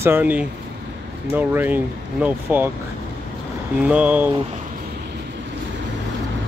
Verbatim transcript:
Sunny, no rain, no fog, no